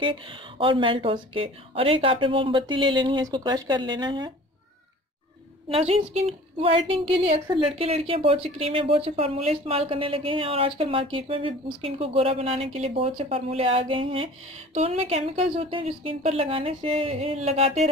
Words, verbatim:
सके और मेल्ट हो सके। और एक आपने मोमबत्ती ले लेनी है, इसको क्रश कर लेना है। नाज़रीन, स्किन वाइटनिंग के लिए अक्सर लड़के लड़कियां बहुत सी क्रीमें, बहुत से फार्मूले इस्तेमाल करने लगे हैं और आजकल मार्केट में भी स्किन को गोरा बनाने के लिए बहुत से फार्मूले आ गए हैं। तो उनमें केमिकल्स होते हैं जो स्किन पर लगाने से लगाते